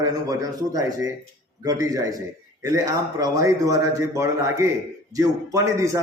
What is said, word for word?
એનું વજન શું થાય છે? ઘટી જાય છે. એટલે આમ પ્રવાહી દ્વારા જે બળ લાગે જે ઉપરની દિશા